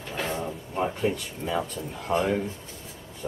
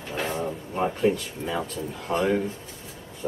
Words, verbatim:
um, my Clinch Mountain home. So